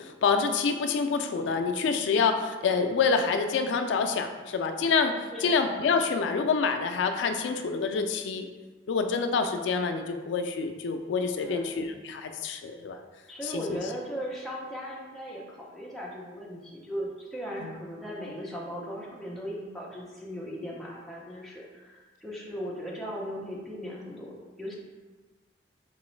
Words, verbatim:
保质期不清不楚的，你确实要呃为了孩子健康着想，是吧？尽量尽量不要去买，如果买了还要看清楚这个日期，如果真的到时间了，你就不会去就不会去随便去给孩子吃，是吧？所以我觉得就是商家应该也考虑一下这个问题。就虽然可能在每个小包装上面都保质期有一点麻烦，但是就是我觉得这样就可以避免很多，尤其。